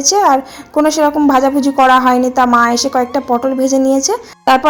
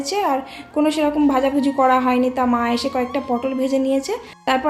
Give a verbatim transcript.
আর কোনো সেরকম ভাজাভুজি করা হয়নি। তা মা এসে কয়েকটা পটল ভেজে নিয়েছে, তারপর